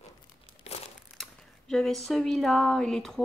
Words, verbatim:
J'avais celui-là, il est trop